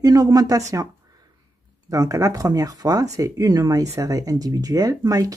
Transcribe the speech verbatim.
une augmentation. Donc la première fois c'est une maille serrée individuelle, maille